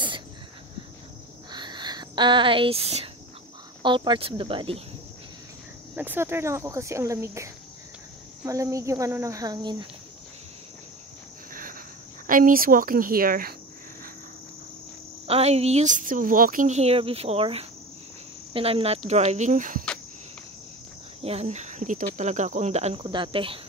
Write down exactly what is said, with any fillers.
eyes, all parts of the body. Nag-sweater lang ako kasi ang lamig. Malamig yung ano ng hangin. I miss walking here. I used to walking here before when I'm not driving. Yan, dito talaga ako ang daan ko dati.